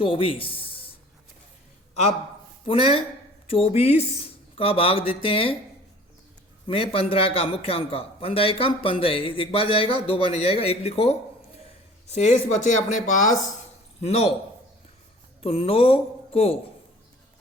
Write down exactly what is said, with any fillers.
चौबीस। अब पुनः चौबीस का भाग देते हैं में पंद्रह का मुख्य अंक का, पंद्रह एकम पंद्रह, एक बार जाएगा दो बार नहीं जाएगा, एक लिखो। शेष बचे अपने पास नौ, तो नौ को